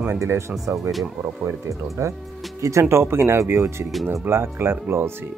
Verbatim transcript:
Ventilation സൗകര്യം ഉറപ്പുവരുത്തിയിട്ടുണ്ട്. Kitchen top ഇങ്ങനെ ഉപയോഗിച്ചിരിക്കുന്നത് ബ്ലാക്ക് കളർ ഗ്ലോസി